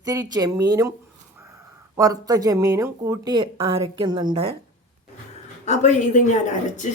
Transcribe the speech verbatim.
ഇത്തിരി ചെമ്മീനും വറുത്ത ചെമ്മീനും കൂട്ടി അരയ്ക്കുന്നുണ്ട്. അപ്പോൾ ഇത് ഞാൻ അരച്ച്